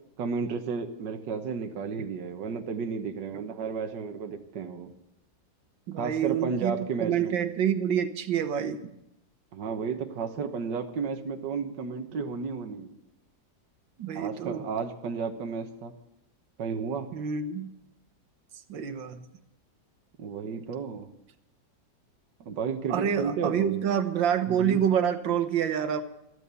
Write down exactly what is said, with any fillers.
Commentary से मेरे ख्याल से निकाल ही दिया है, वरना तभी नहीं दिख रहे हैं, वरना हर मैच में मेरे को दिखते हैं वो, भाई खासकर उनकी पंजाब के मैच में। कमेंटेटरी बड़ी अच्छी है भाई। हाँ वही तो, खासकर पंजाब के मैच में तो उनकी कमेंट्री होनी होनी। वही आज तो। का आज पंजाब का मैच था, कहीं हुआ? हम्म। सही बात है। वही तो। अब बाकी क्रिकेट अरे खेलते हो अभी तुम? उसका विराट कोहली को बड़ा ट्रोल किया जा रहा।